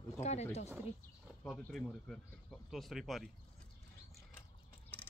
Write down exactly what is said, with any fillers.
Toate Care trei. toți trei? Toate trei mă refer. Toți trei parii.